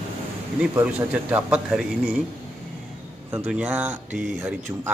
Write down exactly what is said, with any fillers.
Ini baru saja dapat hari ini, tentunya di hari Jumat.